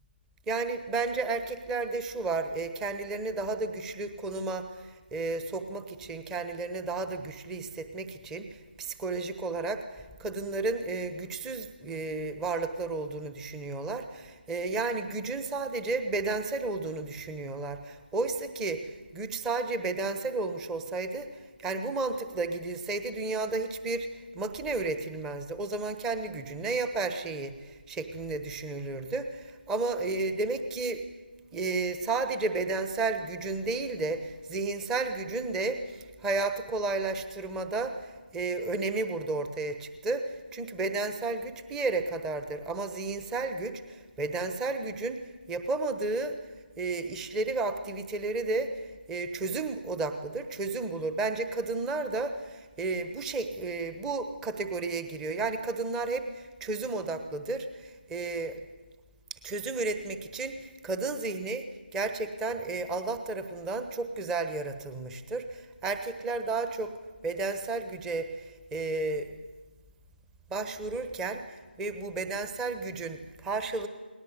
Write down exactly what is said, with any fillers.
Yani bence erkeklerde şu var, e, kendilerini daha da güçlü konuma e, sokmak için, kendilerini daha da güçlü hissetmek için psikolojik olarak kadınların e, güçsüz e, varlıklar olduğunu düşünüyorlar. E, yani gücün sadece bedensel olduğunu düşünüyorlar. Oysa ki güç sadece bedensel olmuş olsaydı, yani bu mantıkla gidilseydi dünyada hiçbir makine üretilmezdi. O zaman kendi gücünle yap her şeyi şeklinde düşünülürdü. Ama e, demek ki e, sadece bedensel gücün değil de zihinsel gücün de hayatı kolaylaştırmada e, önemi burada ortaya çıktı. Çünkü bedensel güç bir yere kadardır ama zihinsel güç bedensel gücün yapamadığı e, işleri ve aktiviteleri de e, çözüm odaklıdır, çözüm bulur. Bence kadınlar da e, bu şey e, bu kategoriye giriyor. Yani kadınlar hep çözüm odaklıdır. E, çözüm üretmek için kadın zihni gerçekten e, Allah tarafından çok güzel yaratılmıştır. Erkekler daha çok bedensel güce e, başvururken ve bu bedensel gücün karşılık